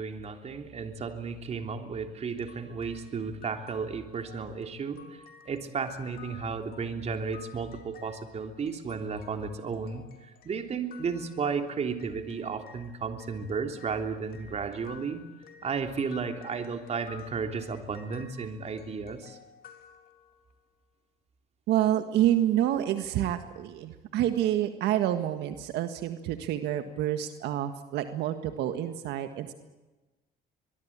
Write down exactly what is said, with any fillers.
doing nothing and suddenly came up with three different ways to tackle a personal issue. It's fascinating how the brain generates multiple possibilities when left on its own. Do you think this is why creativity often comes in bursts rather than gradually? I feel like idle time encourages abundance in ideas. Well, you know exactly. Ide- idle moments uh, seem to trigger bursts of like multiple insight. It's